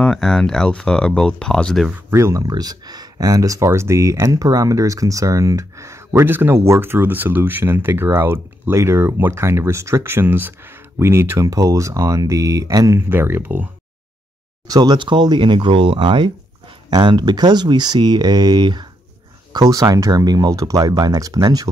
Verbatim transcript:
and alpha are both positive real numbers. And as far as the n parameter is concerned, we're just going to work through the solution and figure out later what kind of restrictions we need to impose on the n variable. So let's call the integral I, and because we see a cosine term being multiplied by an exponential